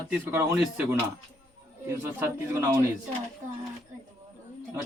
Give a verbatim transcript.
छत्तीस को करो उन्नीस से गुना, तीन सौ छत्तीस गुना उन्नीस